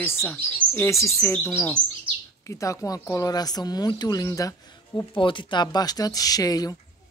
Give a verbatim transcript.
Esse sedum, ó, que tá com uma coloração muito linda. O pote tá bastante cheio.